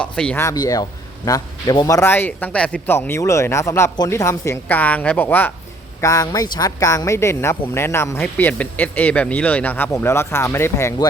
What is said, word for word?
สี่สิบห้า บี แอล นะเดี๋ยวผมมาไล่ตั้งแต่สิบสองนิ้วเลยนะสำหรับคนที่ทำเสียงกลางใครบอกว่ากลางไม่ชัดกลางไม่เด่นนะผมแนะนำให้เปลี่ยนเป็น เอส เอ แบบนี้เลยนะครับผมแล้วราคาไม่ได้แพงด้วย